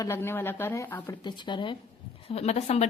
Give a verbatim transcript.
लगने वाला कर है, अप्रत्यक्ष कर है, मतलब संबंध